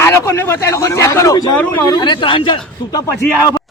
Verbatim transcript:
આ લોકોને બતાય લોકો ચેક કરો. અરે ત્રણ જણ તું તો પછી આવ્યો.